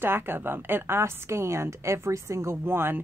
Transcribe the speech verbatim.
stack of them, and I scanned every single one